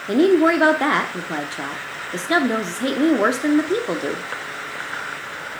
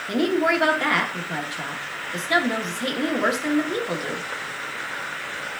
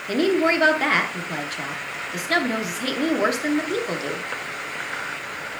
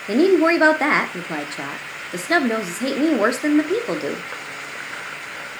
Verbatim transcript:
"They needn't worry about that," replied Trot. "The Snub-Noses hate me worse than the people do."